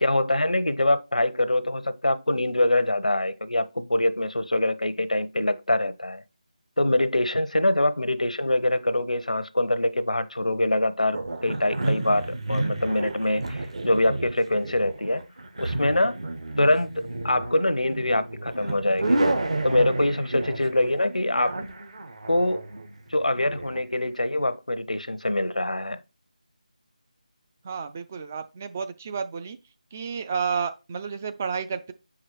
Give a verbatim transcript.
क्या होता है ना कि जब आप पढ़ाई कर रहे हो तो हो सकता है आपको नींद वगैरह ज़्यादा आए क्योंकि आपको बोरियत महसूस वगैरह कई-कई टाइम पे लगता रहता है। तो मेडिटेशन से ना जब आप मेडिटेशन वगैरह करोगे, साँस को अंदर लेके बाहर छोड़ोगे लगातार कई टाइ कई बार और मतलब मिनट में जो भी आपकी फ्रीक्वेंसी रहती है, उसमें ना तुरंत आपको ना नींद भी आपकी खत्म हो जाएगी। तो मेरे को ये सबसे अच्छी चीज़ लगी ना कि आपको जो अवेयर होने के लिए चाहिए वो आपको मेडिटेशन से मिल रहा है। हाँ, बिल्कुल, आपने बहुत अच्छी बात बोली कि अ, मतलब जैसे पढ़ाई करते